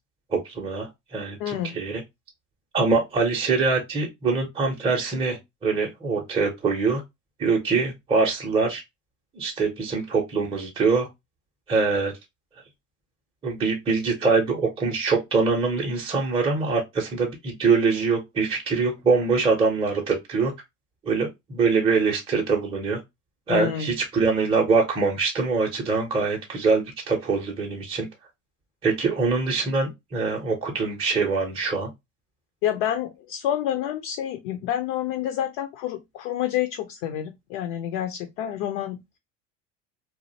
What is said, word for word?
toplumuna, yani Hımm. Türkiye'ye. Ama Ali Şeriati bunun tam tersini öne ortaya koyuyor. Diyor ki Farslılar işte bizim toplumumuz diyor. Ee, bir bilgi sahibi okumuş çok donanımlı insan var ama arkasında bir ideoloji yok, bir fikir yok, bomboş adamlardır diyor. Böyle böyle bir eleştiride bulunuyor. Ben Hımm. hiç bu yanıyla bakmamıştım. O açıdan gayet güzel bir kitap oldu benim için. Peki onun dışında e, okuduğun bir şey var mı şu an? Ya, ben son dönem şey, ben normalde zaten kur kurmacayı çok severim. Yani, hani, gerçekten roman